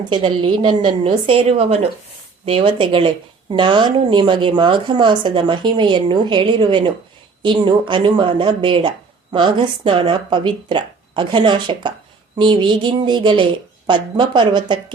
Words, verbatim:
ಅಂತ್ಯದಲ್ಲಿ ನನ್ನನ್ನು ಸೇರುವವನು. ದೇವತೆಗಳೇ, ನಾನು ನಿಮಗೆ ಮಾಘ ಮಾಸದ ಮಹಿಮೆಯನ್ನು ಹೇಳಿರುವೆನು. ಇನ್ನು ಅನುಮಾನ ಬೇಡ. ಮಾಘ ಸ್ನಾನ ಪವಿತ್ರ, ಅಘನಾಶಕ. ನೀವೀಗಿಂದೀಗಲೇ ಪದ್ಮ ಪರ್ವತಕ್ಕೆ